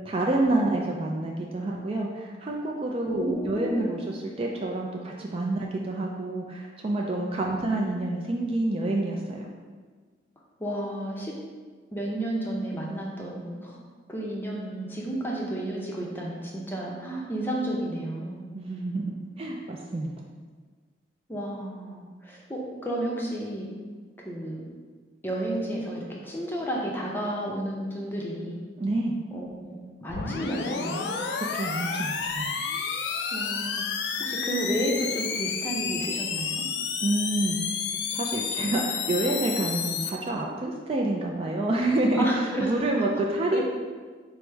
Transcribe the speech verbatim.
다른 나라에서 만나기도 하고요. 한국으로 여행을 오셨을 때 저랑 또 같이 만나기도 하고 정말 너무 감사한 인연이 생긴 여행이었어요. 와 십 몇 년 전에 만났던 그 인연이 지금까지도 이어지고 있다니 진짜 인상적이네요. 맞습니다. 와. 어 그러면 혹시 그 여행지에서 이렇게 친절하게 다가오는 분들이 네. 어 많지만요. 그쵸. 엄청, 엄청. 음 혹시 그 외에도 좀 비슷한 일이 있으셨나요? 음. 사실 제가 여행을 가면 자주 아픈 스타일인가 봐요. 물을 먹고 탈이